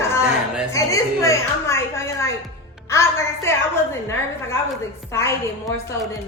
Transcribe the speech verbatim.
Damn, that's at this point, I'm like, fucking like, I like I said, I wasn't nervous. Like I was excited more so than